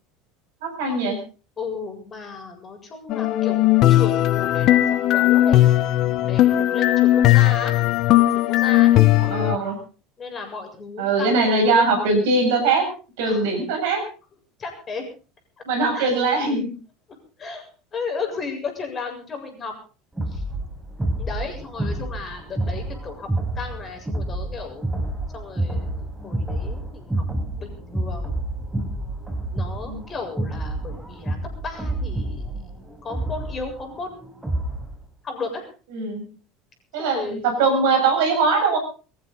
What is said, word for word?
khó khăn gì? Ừ, mà nói chung là, kiểu, trường của đấy là phấn đấu để để được lên trường quốc gia á, trường quốc gia ấy. Ờ. Nên là mọi thứ Ừ, cái này là do học trường chuyên có khác, trường điểm có khác. Chắc thế. Mình học trường làng. Ước gì có trường làng cho mình học. Đấy, xong rồi nói chung là đợt đấy cái kiểu học cũng căng này, xong rồi tớ kiểu xong rồi hồi đấy mình học bình thường. Nó kiểu là bởi vì là cấp ba thì có môn yếu, có môn học được ấy. Ừ. Thế là tập trung toán lý hóa đúng không?